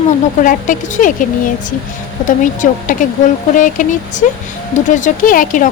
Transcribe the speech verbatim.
মতো করে একটা কিছু এঁকে নিয়েছি। প্রথমে চোখটাকে গোল করে এঁকে নিচ্ছে, দুটো চোখই একই রকম